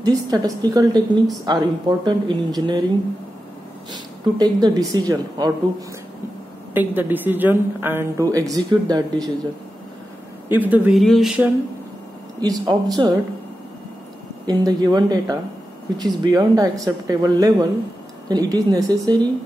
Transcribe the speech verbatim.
These statistical techniques are important in engineering to take the decision or to take the decision and to execute that decision. If the variation is observed in the given data which is beyond the acceptable level, then it is necessary